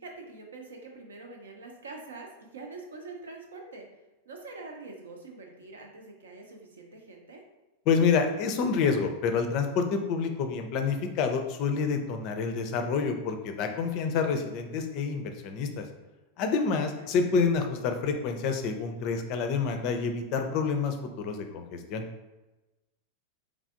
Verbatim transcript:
Fíjate que yo pensé que primero venían las casas y ya después el transporte. ¿No será riesgoso invertir antes de que haya suficiente gente? Pues mira, es un riesgo, pero el transporte público bien planificado suele detonar el desarrollo porque da confianza a residentes e inversionistas. Además, se pueden ajustar frecuencias según crezca la demanda y evitar problemas futuros de congestión.